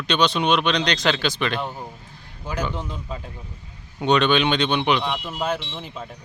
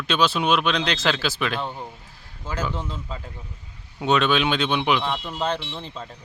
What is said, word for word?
पासून वरपर्यंत एकसारखं स्पीड आहे. हो हो घोड्यात दोन दोन पाट्या करतो. घोडेबैल मध्ये पण पळतो. आतून बाहेरून दोन्ही पाट्या.